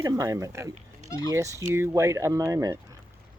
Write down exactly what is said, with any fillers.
Wait a moment. Yes, you wait a moment.